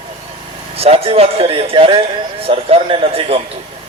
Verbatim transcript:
સાચી વાત કરીએ ત્યારે સરકારને નથી ગમતું,